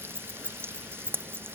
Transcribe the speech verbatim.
(no speech)